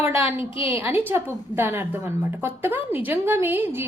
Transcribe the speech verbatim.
అవడానికి అని చెప్పు దాని అర్థం అనమాట. కొత్తగా నిజంగా మీ